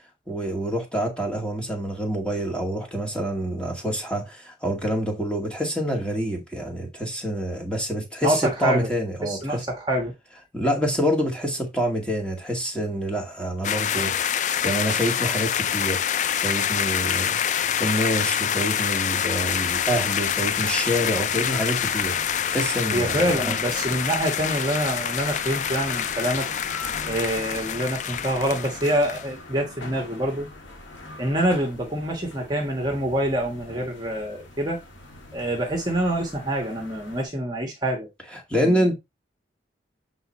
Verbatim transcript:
و- ورحت قعدت على القهوة مثلا من غير موبايل، أو رحت مثلا فسحة أو الكلام ده كله، بتحس إنك غريب يعني، بتحس بس بتحس ناقصك بطعم حاجة، تاني. اه تحس بتحس. نفسك حاجة. لا بس برضو بتحس بطعم تاني، تحس إن لا أنا برضو يعني أنا فايتني حاجات كتير، فايتني الناس، وفايتني ال- الأهل، وفايتني الشارع، وفايتني حاجات كتير. تحس هو إن فعلا، بس من ناحية تانية اللي أنا اللي أنا فهمت يعني من كلامك، آه، اللي أنا فهمتها غلط بس هي جت في دماغي برضو، إن أنا ب- بكون ماشي في مكان من غير موبايل أو من غير آه، كده، آه، بحس إن أنا ناقصني حاجة، أنا م- ماشي ما معيش حاجة. لأن